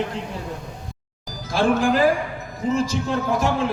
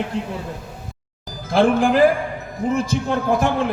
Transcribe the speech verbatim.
কি করব? কারুর নামে কুরুচিকর কথা বলে